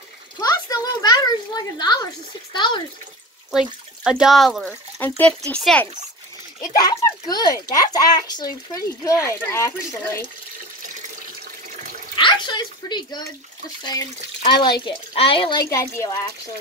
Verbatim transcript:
Plus, the little batteries is like a dollar, so six dollars. Like a dollar and fifty cents. It, that's a good. That's actually pretty good, actually. Actually. Pretty good. Actually, it's pretty good. Just saying. I like it. I like that deal, actually.